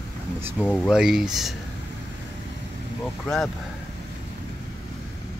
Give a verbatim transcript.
And there's more rays, more crab.